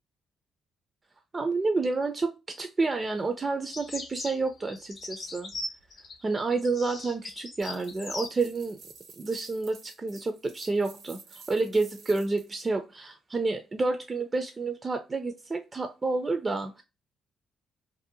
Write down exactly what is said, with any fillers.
Ama ne bileyim, öyle çok küçük bir yer yani. Otel dışında pek bir şey yoktu açıkçası. Hani Aydın zaten küçük yerdi. Otelin dışında çıkınca çok da bir şey yoktu. Öyle gezip görecek bir şey yok. Hani dört günlük, beş günlük tatile gitsek tatlı olur da